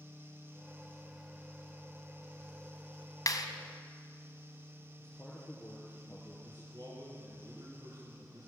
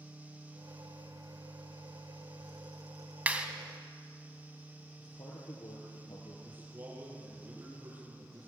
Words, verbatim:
Part of the work of the Episcopal and Lutheran Church